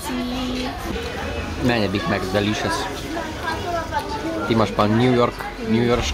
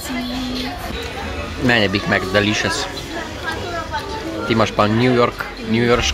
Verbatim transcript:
Mene Big Mac delicious. Ti imaš pa New York, New York